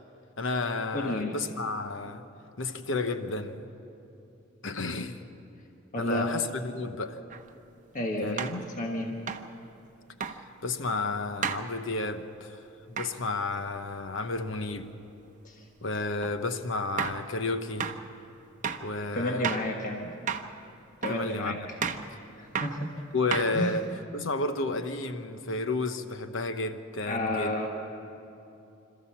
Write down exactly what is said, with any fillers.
انا قول لي. بسمع ناس كتيرة جدا. على حسب والله. المود بقى. ايوه ايوه، فاهمني. تسمع مين؟ بسمع عمرو دياب، بسمع عامر منيب، وبسمع كاريوكي، تملي وكمان معاك يعني. تملي معاك. معاك. وبسمع برضو قديم فيروز، بحبها جدا جدا. آه.